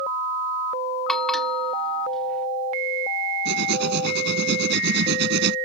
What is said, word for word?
(no speech)